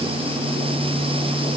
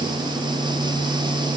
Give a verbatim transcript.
(no speech)